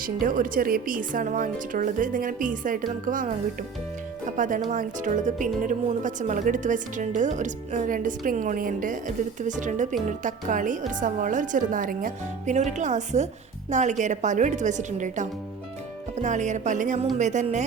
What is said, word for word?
ഫിഷിൻ്റെ ഒരു ചെറിയ പീസാണ് വാങ്ങിച്ചിട്ടുള്ളത്. ഇതിങ്ങനെ പീസായിട്ട് നമുക്ക് വാങ്ങാൻ കിട്ടും. അപ്പോൾ അതാണ് വാങ്ങിച്ചിട്ടുള്ളത്. പിന്നെ ഒരു മൂന്ന് പച്ചമുളക് എടുത്ത് വെച്ചിട്ടുണ്ട്, ഒരു രണ്ട് സ്പ്രിംഗ് ഓണിയൻ്റെ ഇതെടുത്ത് വെച്ചിട്ടുണ്ട്, പിന്നെ ഒരു തക്കാളി, ഒരു സവാള, ഒരു ചെറുനാരങ്ങ, പിന്നെ ഒരു ഗ്ലാസ് നാളികേരപ്പാലും എടുത്ത് വെച്ചിട്ടുണ്ട് കേട്ടോ. അപ്പോൾ നാളികേരപ്പാൽ ഞാൻ മുമ്പേ തന്നെ